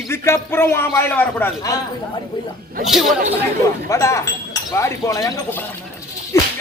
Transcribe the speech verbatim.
இதுக்கப்புறம் உன் வாயில வரக்கூடாது. வாடி போன எங்க